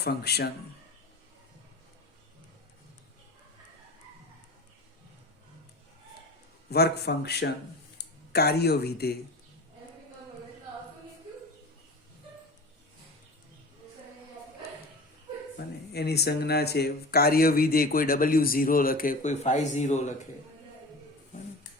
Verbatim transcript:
function. Work function, कार्योविधेय. અને એની સંજ્ઞા છે કાર્યવિધેય. કોઈ ડબલ્યુ ઝીરો લખે, કોઈ ફાઈવ ઝીરો લખે.